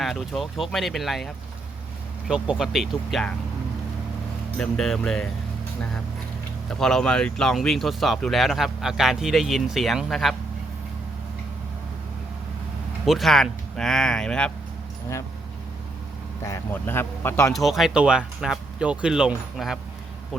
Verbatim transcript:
ดูโชคโชคไม่ได้เป็นไรครับโชคปกติทุกอย่างเดิมๆเลยนะครับแต่พอเรามาลองวิ่งทดสอบดูแล้วนะครับอาการที่ได้ยินเสียงนะครับบูทคานอ่าเห็นไหมครับนะครับแตกหมดนะครับพอตอนโชคให้ตัวนะครับโยกขึ้นลงนะครับ